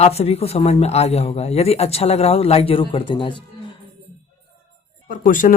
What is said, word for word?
आप सभी को समझ में आ गया होगा। यदि अच्छा लग रहा हो तो लाइक जरूर कर देना। पर क्वेश्चन